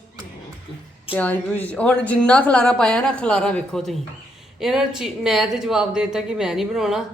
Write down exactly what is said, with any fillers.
ਪਿਆਜ਼ ਵੀ ਹੁਣ ਜਿੰਨਾ ਖਲਾਰਾ ਪਾਇਆ ਨਾ ਖਲਾਰਾ ਵੇਖੋ ਤੁਸੀਂ ਇਹਨਾਂ ਚੀ ਮੈਂ ਤੇ ਜਵਾਬ ਦੇ ਦਿੱਤਾ ਕਿ ਮੈਂ ਨਹੀਂ ਬਣਾਉਣਾ